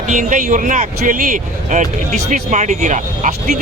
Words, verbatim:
ಇವ್ರನ್ನ actually dismiss ಮಾಡಿದ್ದೀರಾ ಅಷ್ಟಿದೆ